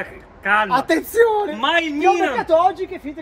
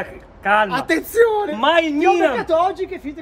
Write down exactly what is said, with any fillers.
Calma. Attenzione! Ma il mio... Io ho beccato oggi che finite